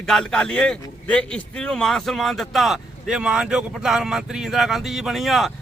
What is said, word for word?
ਗੱਲ ਕਰ ਲਈਏ ਤੇ ਇਸਤਰੀ ਨੂੰ ਮਾਨ ਸਨਮਾਨ ਦਿੱਤਾ ਤੇ ਮਾਨਯੋਗ ਪ੍ਰਧਾਨ ਮੰਤਰੀ ਇੰਦਰਾ ਗਾਂਧੀ ਜੀ ਬਣੀ ਆ।